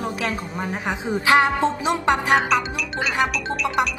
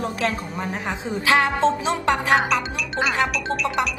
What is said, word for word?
โลแกนของมันนะคะคือทาปุ๊บนุ่มปั๊บทาปั๊บนุ่มปุ๊บทาปุ๊บปุ๊บปั๊บปั๊บ